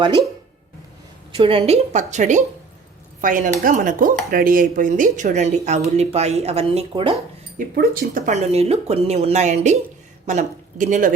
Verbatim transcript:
చూడండి పచ్చడి ఫైనల్గా మనకు రెడీ అయిపోయింది. చూడండి ఆ ఉల్లిపాయ అవన్నీ కూడా. ఇప్పుడు చింతపండు నీళ్ళు కొన్ని ఉన్నాయండి, మనం గిన్నెలో